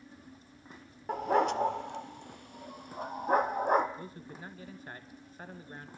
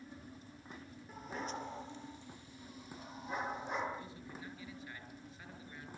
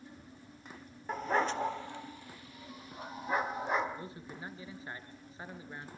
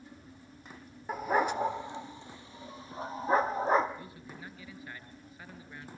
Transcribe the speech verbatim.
Those who could not get inside sat on the ground